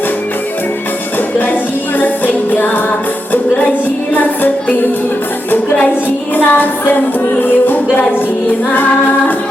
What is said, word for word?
Україна це я, Україна це ти, Україна це ми, Україна.